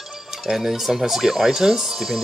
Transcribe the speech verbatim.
and then sometimes you get items depending